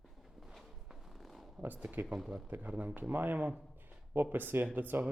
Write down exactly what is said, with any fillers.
Ось такий комплектик гарненький маємо. В описі до цього